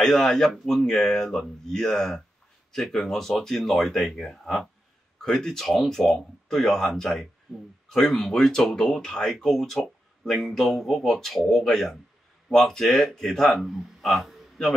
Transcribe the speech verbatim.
睇啦，一般嘅輪椅啊，即係據我所知，內地嘅嚇，佢、啊、啲廠房都有限制，佢唔、嗯、會做到太高速，令到嗰個坐嘅人或者其他人啊，因為